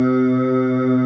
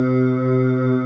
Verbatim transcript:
(no speech)